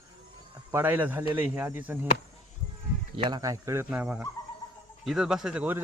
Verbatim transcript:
पडायला झालेलं आहे हे आधीच, हे याला काय कळत नाही बघा. इथंच बसायचं का?